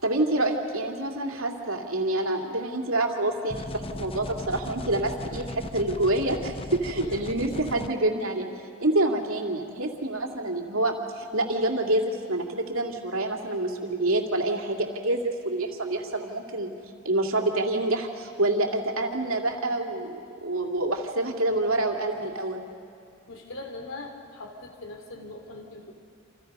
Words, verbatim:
طب أنتِ رأيِك يعني أنتِ مثلًا حاسة يعني أنا بما إن أنتِ بقى خلاص يعني فتحتِ الموضوع ده بصراحة وأنتِ لمستِ إيه الحتة اللي جوايا اللي نفسي حد يجاوبني عليها، أنتِ لو مكاني تحسي مثلًا اللي هو لأ يالّا جازف ما أنا كده، كده مش ورايا مثلًا مسؤوليات ولا أي حاجة، أجازف واللي يحصل يحصل وممكن المشروع بتاعي ينجح، والّا أتأنى بقى و و واحسبها كده بالورقة والقلم الأول؟ المشكلة إن أنا اتحطيت في نفس النقطة اللي أنتِ بتقوليها.